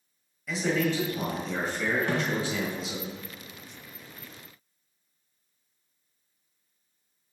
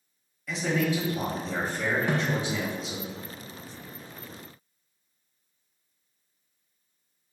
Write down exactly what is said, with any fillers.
As their names imply, they are fair, natural examples of